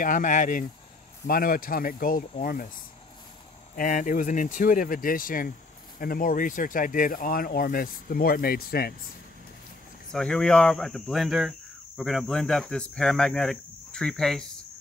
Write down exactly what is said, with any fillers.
I'm adding monoatomic gold ormus, and it was an intuitive addition, and the more research I did on ormus, the more it made sense. So here we are at the blender. We're going to blend up this paramagnetic tree paste.